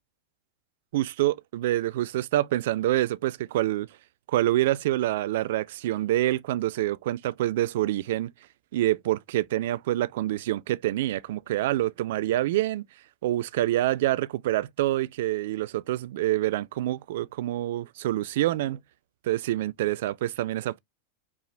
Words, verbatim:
Justo, ve, justo estaba pensando eso, pues que cuál, cuál hubiera sido la, la reacción de él cuando se dio cuenta pues de su origen y de por qué tenía pues la condición que tenía, como que ah, lo tomaría bien o buscaría ya recuperar todo y que y los otros eh, verán cómo, cómo solucionan. Entonces sí me interesaba pues también esa.